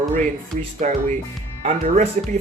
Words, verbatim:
array in freestyle way. And the recipe